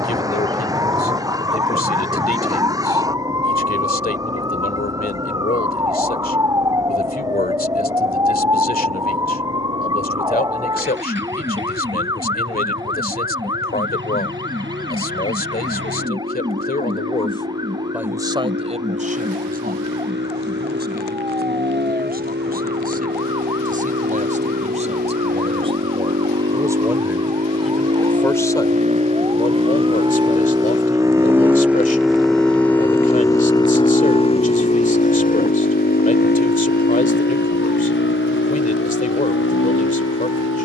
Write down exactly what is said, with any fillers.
given their opinions. They proceeded to details. Each gave a statement of the number of men enrolled in his section, with a few words as to the disposition of each. Almost without an exception, each of these men was animated with a sense of private wrong. A small space was still kept clear on the wharf, by whose side the admiral's ship was lying. One who, even at first sight, one almost by his lofty, noble expression, by the kindness and sincerity which his face expressed, magnitude surprised the newcomers, acquainted as they were with the buildings of Carthage.